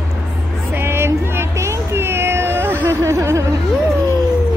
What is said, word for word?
Same here, thank you.